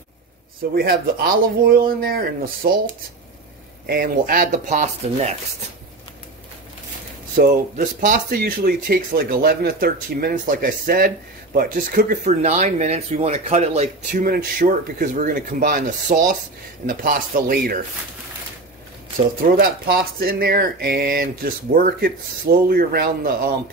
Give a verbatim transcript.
So we have the olive oil in there and the salt, and we'll add the pasta next. So this pasta usually takes like eleven to thirteen minutes, like I said, but just cook it for nine minutes. We want to cut it like two minutes short because we're going to combine the sauce and the pasta later. So throw that pasta in there and just work it slowly around the um,